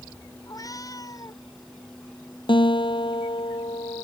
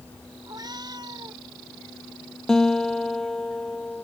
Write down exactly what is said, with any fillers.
(no speech)